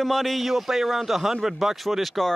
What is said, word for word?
The money, you will pay around a hundred bucks for this car.